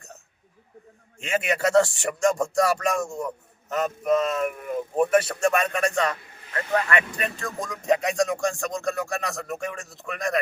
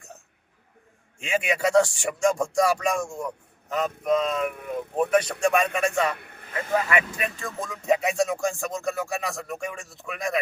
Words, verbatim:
एक एखादा शब्द फक्त आपला बोलता शब्द बाहेर काढायचा आणि तो अट्रॅक्टिव्ह बोलून फेकायचा लोकांसमोर. का लोकांना असं लोक एवढे दुधखोळ नाही